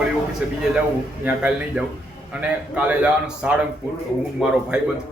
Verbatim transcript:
ઓફિસે બીજે જવું ત્યાં કાલે નહીં જાઉં અને કાલે જવાનું સાળંગપુર. હું મારો ભાઈબંધ